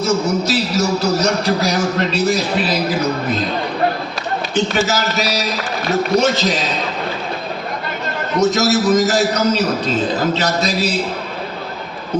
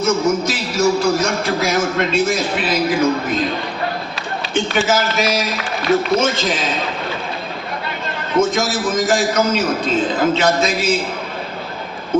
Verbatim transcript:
जो उनतीस लोग तो लग चुके हैं, उसमें डीवाईएसपी रैंक के लोग भी हैं। इस प्रकार से जो कोच है, कोचों की भूमिका कम नहीं होती है। हम चाहते हैं कि